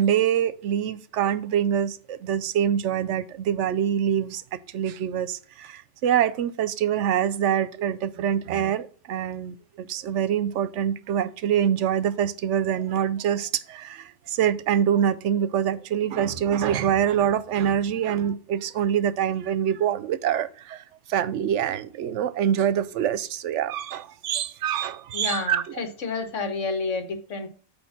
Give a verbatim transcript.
Day leave can't bring us the same joy that Diwali leaves actually give us. So yeah, I think festival has that uh, different air, and it's very important to actually enjoy the festivals and not just sit and do nothing, because actually festivals require a lot of energy, and it's only the time when we bond with our family and you know enjoy the fullest. So yeah. Yeah, festivals are really a different